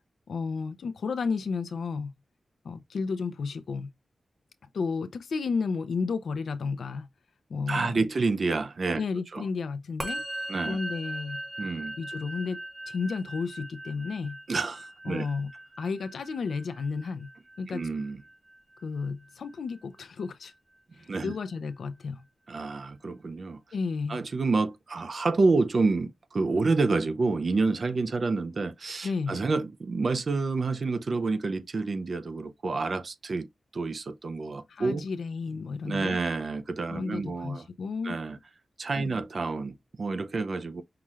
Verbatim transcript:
어 좀 걸어 다니시면서 어 길도 좀 보시고 또 특색 있는 뭐 인도 거리라든가 아 뭐 리틀 인디아. 예 네 리틀 그렇죠. 인디아 같은데 네. 그런 데 음. 위주로 근데 쟁장 더울 수 있기 때문에 네. 어 아이가 짜증을 내지 않는 한 그러니까 저 음. 그 선풍기 꼭 들고 가셔 네. 들고 가셔야 될 것 같아요. 아 그렇군요. 예. 아 지금 막 하 하도 좀 그 오래돼 가지고 이 년 살긴 살았는데 아 네. 생각 말씀하시는 거 들어보니까 리틀 인디아도 그렇고 아랍 스트릿도 있었던 것 같고 하지 레인 뭐 이런 데 네 그런 그다음에 데도 뭐 가시고 네 음. 차이나타운 뭐 이렇게 해 가지고